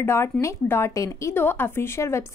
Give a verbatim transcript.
dot Nick dot in ಇದು official website